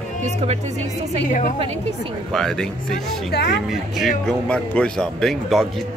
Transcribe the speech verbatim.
E os cobertorzinhos estão saindo por quarenta e cinco. quarenta e cinco. E me digam uma coisa, bem dog